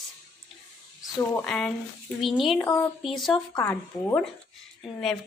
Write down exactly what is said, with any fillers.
So, and we need a piece of cardboard, and we have